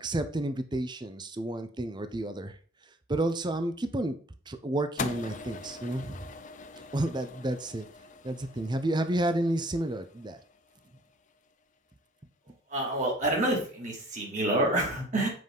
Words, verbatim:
accepting invitations to one thing or the other. But also, I'm keep on tr- working on my things. You know. Well, that that's it. That's the thing. Have you have you had any similar to that? Uh, well, I don't know if any similar,